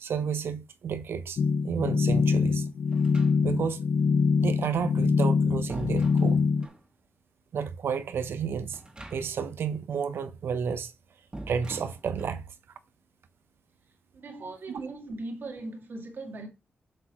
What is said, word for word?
survive it decades, even centuries, because they adapt without losing their core. That quiet resilience is something modern wellness trends often lacks. Before we move deeper into physical well